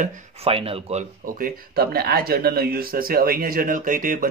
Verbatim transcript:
Final call. Okay, તો આપણે આ જર્નલનો યુઝ થશે. હવે અહીંયા જર્નલ કઈ રીતે